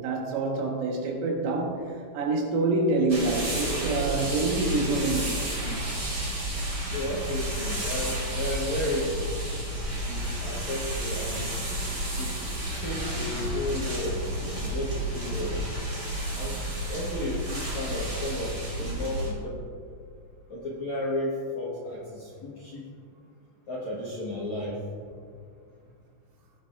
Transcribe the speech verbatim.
that sorts of the step it down and storytelling side. It's uh, really reasoning. Yeah, absolutely. Uh, there, there is this aspect um, it seems to be going well, not to do well. And also a big fan of some of the non-contemporary folk artists who keep that tradition alive.